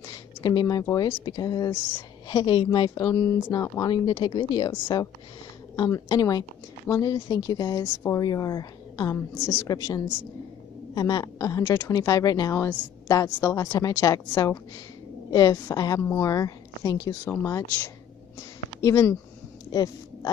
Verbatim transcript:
It's gonna be my voice because, hey, my phone's not wanting to take videos. So, um, anyway, wanted to thank you guys for your um, subscriptions. I'm at one hundred twenty-five right now, as that's the last time I checked. So, if I have more, thank you so much. Even if